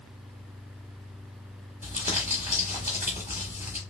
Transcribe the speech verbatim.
(no speech)